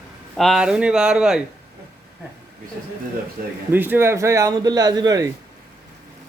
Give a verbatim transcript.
আর উনি বাহার ভাই বিশিষ্ট ব্যবসায়ী আমুদুল্লাহ আজিবাড়ি।